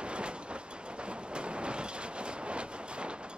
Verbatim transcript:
(no speech)